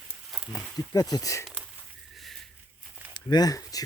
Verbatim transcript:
Dikkat et. Ve çık.